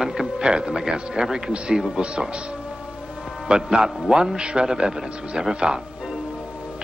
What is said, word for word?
and compared them against every conceivable source. But not one shred of evidence was ever found